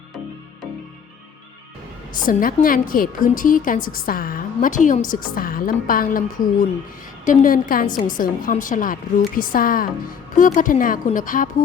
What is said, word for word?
สำนักงานเขตพื้นที่การศึกษามัธยมศึกษาลำปางลำพูนดำเนินการส่งเสริมความฉลาดรู้พิซ่าเพื่อพัฒนาคุณภาพผู้